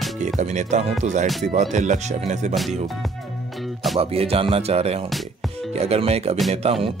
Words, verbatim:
क्योंकि एक अभिनेता हूँ तो जाहिर सी बात है लक्ष्य अभिनय से बंधी होगी। अब आप ये जानना चाह रहे होंगे कि अगर मैं एक अभिनेता हूँ